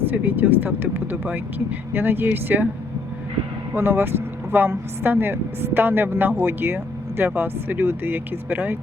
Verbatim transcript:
Це відео ставте вподобайки. Я сподіваюся, воно вас, вам стане, стане в нагоді для вас, люди, які збирають